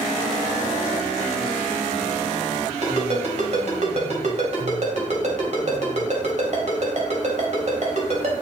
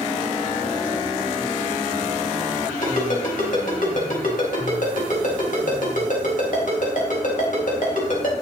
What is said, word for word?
(no speech)